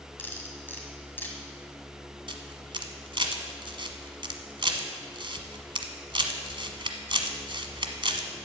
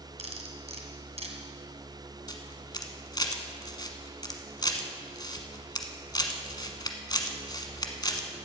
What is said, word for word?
(no speech)